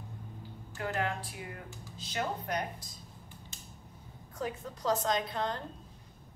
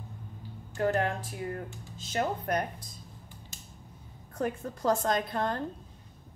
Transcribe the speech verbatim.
go down to Show Effect, click the plus icon,